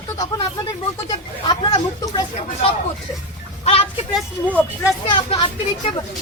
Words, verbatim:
তো তখন আপনাদের বলতো যে আপনারা মুক্ত প্রেসকে সব করছে, আর আজকে প্রেস প্রেসকে আটকে দিচ্ছে